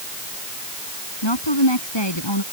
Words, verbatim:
Not till the next day did Honor